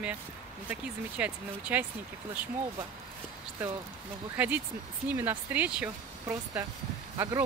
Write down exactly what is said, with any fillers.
Ну, такие замечательные участники флешмоба, что ну, выходить с ними навстречу просто огромное.